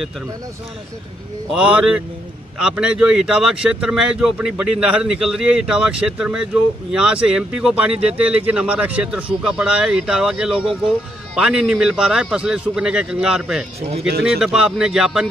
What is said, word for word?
क्षेत्र में। और अपने जो इटावा क्षेत्र में जो अपनी बड़ी नहर निकल रही है, इटावा क्षेत्र में जो यहाँ से एमपी को पानी देते हैं, लेकिन हमारा क्षेत्र सूखा पड़ा है। इटावा के लोगों को पानी नहीं मिल पा रहा है, फसलें सूखने के कंगार पे। कितनी दफा आपने ज्ञापन